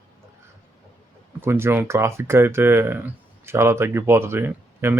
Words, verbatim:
కొంచెం ట్రాఫిక్ అయితే చాలా తగ్గిపోతుంది.